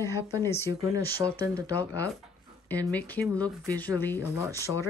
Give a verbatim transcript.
What happens is you're going to shorten the dog up and make him look visually a lot shorter.